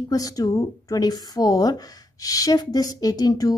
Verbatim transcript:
equals to twenty-four. Shift this eighteen to